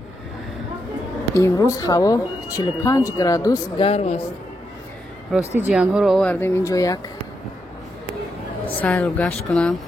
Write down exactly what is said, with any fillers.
امروز هوا چهل و پنج گرادوس گرم است. راستی جیان‌ها رو آوردیم اینجا یک سیر گشت کنم.